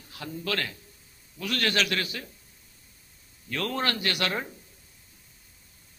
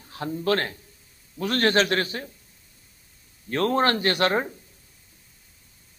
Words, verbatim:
한 번에 무슨 제사를 드렸어요? 영원한 제사를